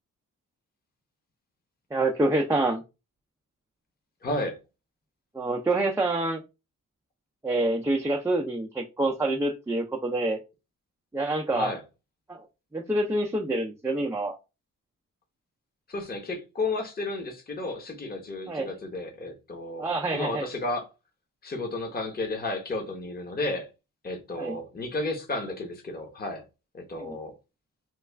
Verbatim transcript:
いや、京平さん、はい。あの京平さん、えー、じゅういちがつに結婚されるっていうことで、いや、なんか、はい。あ別々に住んでるんですよね、今は。そうですね。結婚はしてるんですけど、式が11はい。月で、えっと、あー、はいは今いはい。私が仕事の関係で、はい、京都にいるので、えっはい。と、にかげつかんだけですけど、はい。えっはい。と、